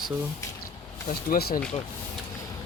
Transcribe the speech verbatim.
So, first bus and